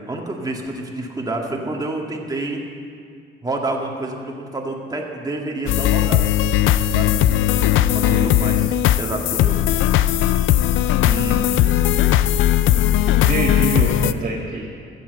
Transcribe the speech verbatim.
A única vez que eu tive dificuldade foi quando eu tentei rodar alguma coisa que o computador até deveria não rodar. Um pouco mais pesado que o meu.